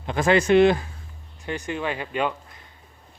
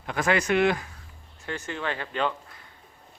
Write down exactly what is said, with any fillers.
แล้วก็ใส่ซื้อใส่ซื้อไว้ครับเดี๋ยว